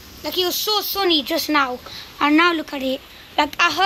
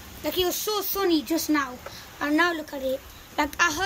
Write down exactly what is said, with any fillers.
Like, it was so sunny just now, and now look at it. Like, I heard